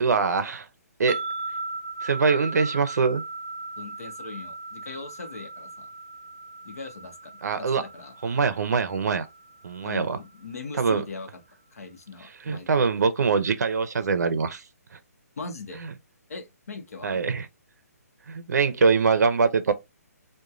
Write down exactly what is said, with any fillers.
うわぁ。え、先輩運転します？運転するんよ。自家用車税やからさ。自家用車出すから。あ、うわ。ほんまや、ほんまや、ほんまや。ほんまやわ。眠すぎてやばかった。帰りしな。多分僕も自家用車税になります。マジで？え、免許は？はい。免許今頑張ってと。